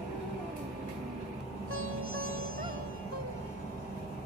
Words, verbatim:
(no speech)